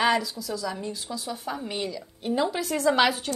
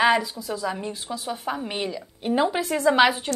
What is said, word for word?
com seus amigos, com a sua família. E não precisa mais utilizar